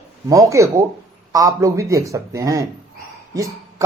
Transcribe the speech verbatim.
मौके को आप लोग भी देख सकते हैं। इस